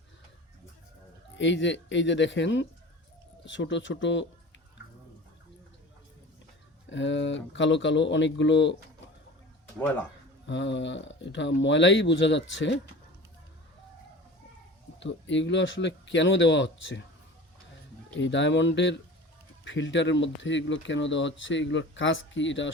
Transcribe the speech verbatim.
এই যে এই যে দেখেন ছোট ছোট কালো কালো অনেকগুলো ময়লা, এটা ময়লাই বোঝা যাচ্ছে। তো এগুলো আসলে কেন দেওয়া হচ্ছে, এই ডায়মন্ডের ফিল্টারের মধ্যে এগুলো কেন দেওয়া হচ্ছে, এগুলোর কাজ কি, এটা